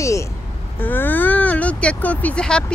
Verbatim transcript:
Ah, look at Kofi's happy.